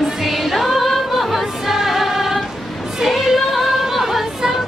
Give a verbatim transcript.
सेला महोत्सव, सेला महोत्सव